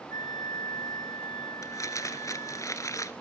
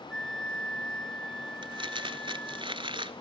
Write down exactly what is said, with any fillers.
(no speech)